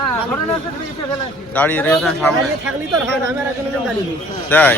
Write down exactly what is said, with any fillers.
দাঁড়িয়ে রয়েছেন সামনে তাই